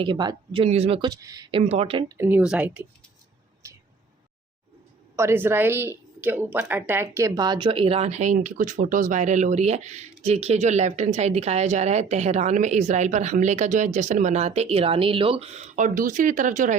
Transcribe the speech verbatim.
के बाद जो न्यूज़ में कुछ इम्पॉर्टेंट न्यूज़ आई थी। और इजराइल के ऊपर अटैक के बाद जो ईरान है, इनकी कुछ फ़ोटोज़ वायरल हो रही है। देखिए जो लेफ्ट हैंड साइड दिखाया जा रहा है, तेहरान में इजराइल पर हमले का जो है जश्न मनाते ईरानी लोग, और दूसरी तरफ जो